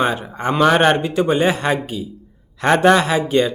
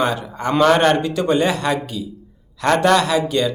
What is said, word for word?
আর আমার আরবিতে বলে হাগ্গি। হাদা হাগ্গি।